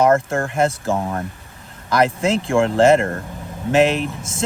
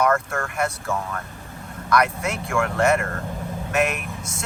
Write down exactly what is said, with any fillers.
Arthur has gone. I think your letter made sense.